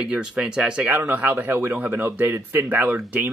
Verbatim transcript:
figure is fantastic. I don't know how the hell we don't have an updated Finn Balor Demon